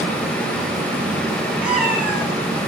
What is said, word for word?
(no speech)